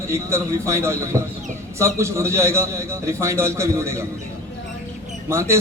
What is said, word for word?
एक तरफ refined oil, सब कुछ उड़ जाएगा, रिफाइंड ऑयल का भी उड़ेगा। मानते